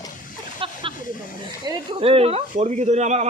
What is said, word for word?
এই পড়বি কি তুই আমার